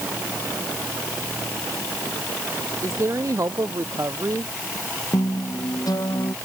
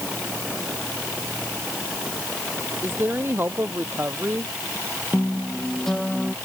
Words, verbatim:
Is there any hope of recovery?